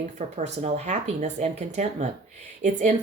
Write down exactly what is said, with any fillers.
for personal happiness and contentment. Its